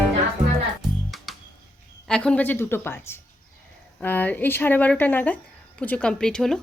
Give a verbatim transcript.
এখন বাজে দুটো পাঁচ আর এই সাড়ে বারোটা নাগাদ পুজো কমপ্লিট হলো।